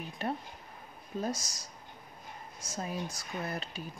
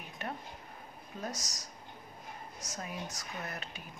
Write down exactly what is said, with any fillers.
theta plus sine square theta